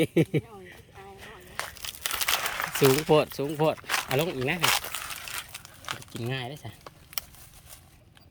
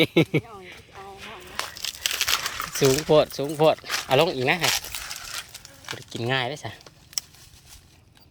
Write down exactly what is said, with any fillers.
สูงโพดสูงโพดเอาลงอีกนะฮะกินง่ายได้จ้ะ